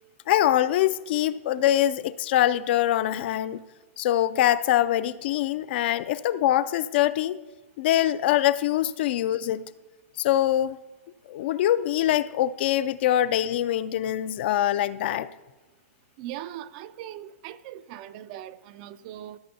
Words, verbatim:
I always keep this extra litter on a hand. So cats are very clean, and if the box is dirty, they'll uh, refuse to use it. So, would you be like okay with your daily maintenance uh, like that? Yeah, I think I can handle that. And also,